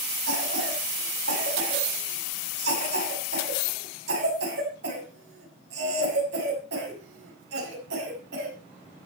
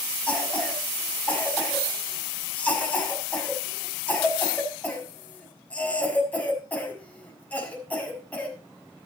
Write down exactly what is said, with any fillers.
(no speech)